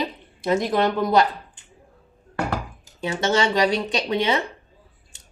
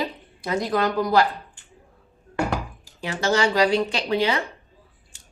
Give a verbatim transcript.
Nanti korang pun buat yang tengah graving cake punya.